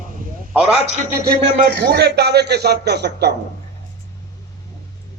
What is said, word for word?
और आज की तिथि में मैं पूरे दावे के साथ कह सकता हूं